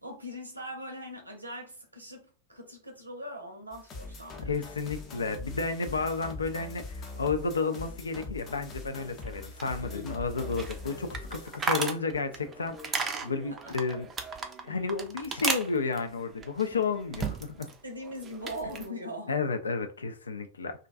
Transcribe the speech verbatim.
O pirinçler böyle hani acayip sıkışıp katır katır oluyor ya, ondan hoşlanıyor. Kesinlikle. Bir de hani bazen böyle hani ağızda dağılması gerekiyor. Bence ben öyle severim. Sarma dedim, ağızda dağılacak. Böyle çok sıkı sıkı sarılınca gerçekten böyle bir, e, hani o bir şey oluyor yani orada. Hoş olmuyor. Dediğimiz gibi olmuyor. Evet evet kesinlikle.